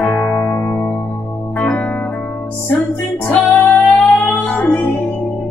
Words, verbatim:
Something told